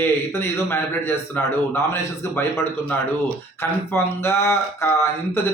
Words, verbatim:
ఇతను ఏదో మ్యానిపులేట్ చేస్తున్నాడు, నామినేషన్స్ కి భయపడుతున్నాడు, కన్ఫర్మ్ గా ఇంత